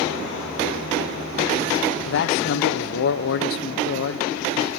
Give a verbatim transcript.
Vast number of war orders from abroad